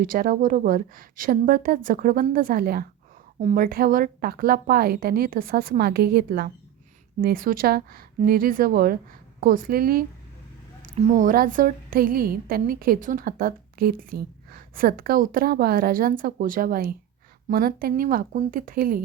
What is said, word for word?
विचाराबरोबर क्षणभर त्या जखडबंद झाल्या. उंबरठ्यावर टाकला पाय त्यांनी तसाच मागे घेतला. नेसूच्या निरीजवळ खोचलेली मोहराजड थैली त्यांनी खेचून हातात घेतली. सदका उतरावा राजांचा कोजाबाई म्हणत त्यांनी वाकून ती थैली